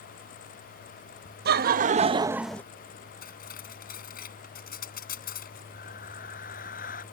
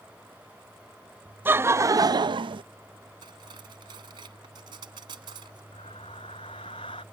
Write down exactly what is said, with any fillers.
(no speech)